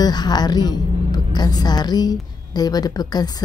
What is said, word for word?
sehari, pekan sehari daripada pekan